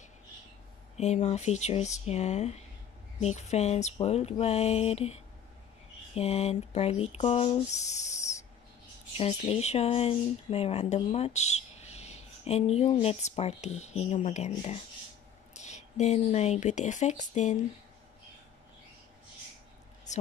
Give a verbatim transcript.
Ayan mga features niya. Make friends worldwide. Yan, private calls, translation, may random match, and yung let's party. Yun yung maganda. Then, may beauty effects din.